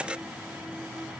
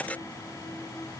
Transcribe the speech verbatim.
(no speech)